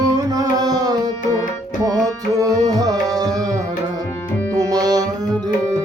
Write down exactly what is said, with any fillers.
না তো পথহারা তোমার